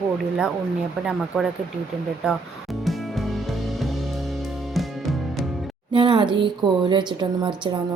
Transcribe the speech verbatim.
കൂടിയുള്ള ഉണ്ണിയപ്പം നമുക്കിവിടെ കിട്ടിയിട്ടുണ്ട് കേട്ടോ. ഞാൻ ആദ്യം ഈ കോല് വെച്ചിട്ടൊന്ന് മറിച്ചിടാൻ